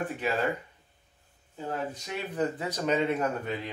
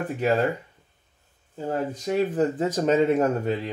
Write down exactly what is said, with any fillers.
together, and I saved the, did some editing on the video.